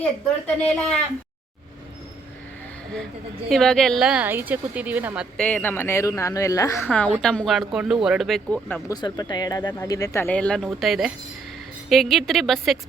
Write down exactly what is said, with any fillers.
ಎದ್ದೊಳ್ತಾನೆ ಇಲ್ಲ. ಇವಾಗ ಎಲ್ಲ ಈಚೆ ಕೂತಿದ್ದೀವಿ, ನಮ್ಮ ಅತ್ತೆ ನಮ್ಮ ಮನೆಯವರು ನಾನು ಎಲ್ಲ ಊಟ ಮುಗಾಡ್ಕೊಂಡು ಹೊರಡಬೇಕು. ನಮಗೂ ಸ್ವಲ್ಪ ಟಯರ್ಡ್ ಆದಂಗಾಗಿದೆ, ತಲೆ ಎಲ್ಲ ನೋವ್ತಾ ಇದೆ. ಹೆಂಗಿತ್ರಿ ಬಸ್ ಎಕ್ಸ್